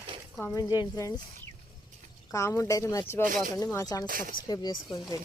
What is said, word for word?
Comment చేయండి friends. Comment అయితే మర్చిపోకండి. మా ఛానల్ సబ్స్క్రైబ్ చేసుకోండి ఫ్రెండ్స్.